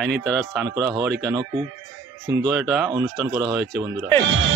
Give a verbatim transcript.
আইনি তারা স্নান করা হওয়ার কেন খুব সুন্দর একটা অনুষ্ঠান করা হয়েছে বন্ধুরা।